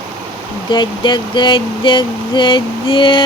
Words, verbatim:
Gada gada gada.